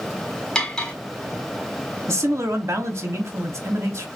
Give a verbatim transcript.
A similar unbalancing influence emanates